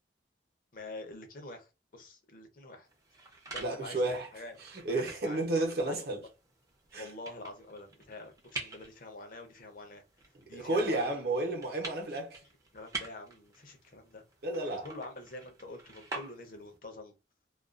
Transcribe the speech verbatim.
ما الاتنين واحد. بص الاتنين واحد. ده لا لو مش عايز واحد. حاجة ان انت تدخل اسهل. والله العظيم ابدا بتهيألك، اقسم بالله دي فيها معاناه ودي فيها معاناه. دي فيها كل يا عم، هو ايه اللي مع- ايه معناه في الاكل؟ الكلام ده يا عم مفيش الكلام ده. ده دلع. كله عمل زي ما انت قلت، كله نزل وانتظم.